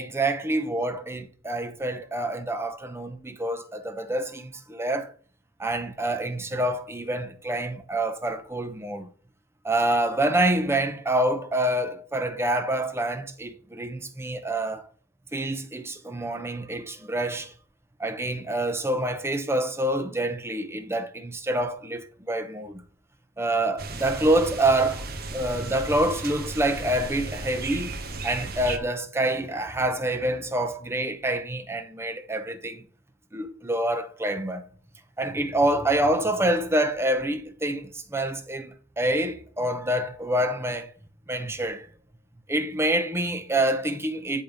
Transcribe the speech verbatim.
Exactly what it I felt uh, in the afternoon because uh, the weather seems left and uh, instead of even climb uh, for a cold mode. Uh, when I went out uh, for a gap of lunch, it brings me uh, feels it's morning. It's brushed again. Uh, so my face was so gently it, that instead of lift by mood. Uh, the clothes are uh, the clouds looks like a bit heavy, and uh, the sky has heavens of gray, tiny, and made everything l- lower climber. And it all I also felt that everything smells in air on that one ma- mentioned. It made me uh, thinking it